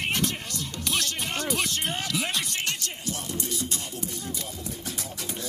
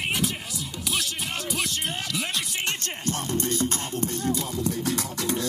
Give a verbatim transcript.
see your chest. Push it up, push it up. Let me see your chest. Wobble, baby, wobble, baby, wobble, baby, wobble.